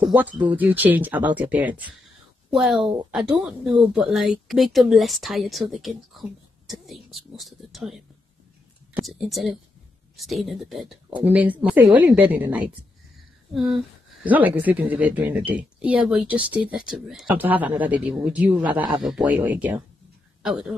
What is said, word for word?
What would you change about your parents? Well, I don't know, but like make them less tired so they can comment to things most of the time instead of staying in the bed. You mean so you're only in bed in the night? Uh, it's not like we sleep in the bed during the day. Yeah, but you just stay there to rest. Come to have another baby, would you rather have a boy or a girl? I would.